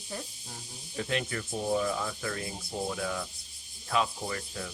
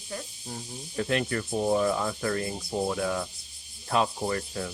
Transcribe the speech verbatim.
Mm-hmm. Thank you for answering for the tough question.